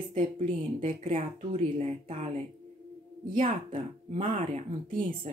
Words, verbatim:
este plin de creaturile tale. Iată marea întinsă